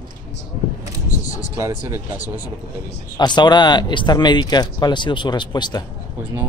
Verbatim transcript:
Entonces, esclarecer el caso, eso es lo que pedimos. Hasta ahora, esta médica, ¿cuál ha sido su respuesta? Pues no,